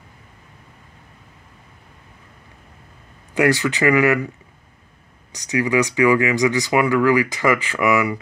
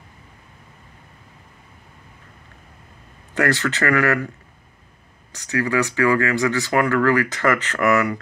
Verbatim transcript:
Thanks for tuning in. Steve with S B L Games. I just wanted to really touch on